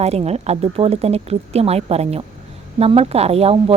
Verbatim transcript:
കാര്യങ്ങൾ അതുപോലെ തന്നെ കൃത്യമായി പറഞ്ഞു. നമ്മൾക്ക് അറിയാവുമ്പോൾ